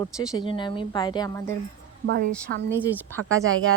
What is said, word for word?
করছে, সেই জন্য আমি বাইরে আমাদের বাড়ির সামনে যে ফাঁকা জায়গা